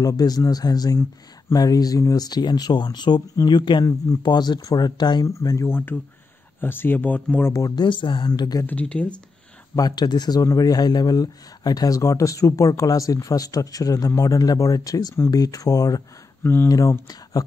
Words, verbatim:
business, Helsing, Mary's University, and so on. So you can pause it for a time when you want to uh, see about more about this and uh, get the details. But uh, this is on a very high level. It has got a super class infrastructure and the modern laboratories, be it for um, you know a